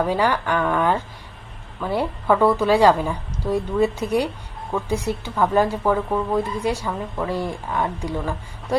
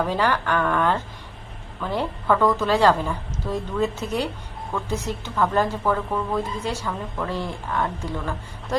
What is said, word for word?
যাবে না আর মানে ফটো তোলা যাবে না। তো এই দূরের থেকে করতেছি, একটু ভাবলাম যে পরে করবো, ওইদিকে যাই সামনে, পরে আর দিল না। তো